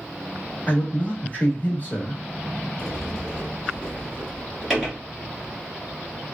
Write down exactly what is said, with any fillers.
I would not have treated him, sir.